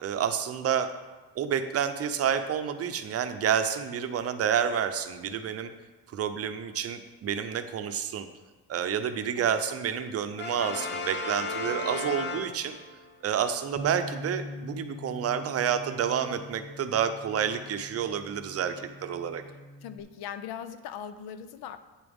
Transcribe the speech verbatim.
Eee, aslında o beklentiye sahip olmadığı için, yani, gelsin biri bana değer versin, biri benim problemim için benimle konuşsun, eee, ya da biri gelsin benim gönlümü alsın beklentileri az olduğu için, eee, aslında belki de bu gibi konularda hayata devam etmekte daha kolaylık yaşıyor olabiliriz erkekler olarak. Tabii ki. Yani, birazcık da algılarınızı da